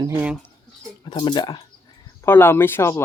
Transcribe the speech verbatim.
แห้งธรรมดาเพราะเราไม่ชอบ